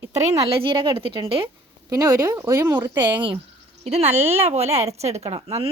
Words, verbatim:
ഇത്രയും നല്ല ജീരകം എടുത്തിട്ടുണ്ട്. പിന്നെ ഒരു ഒരു മുറി തേങ്ങയും. ഇത് നല്ല പോലെ അരച്ചെടുക്കണം.